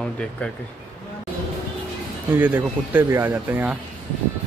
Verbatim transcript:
देख करके। ये देखो कुत्ते भी आ जाते हैं यहाँ।